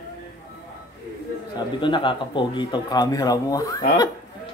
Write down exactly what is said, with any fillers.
Sabi ko nakakapogi itong camera mo. Ha?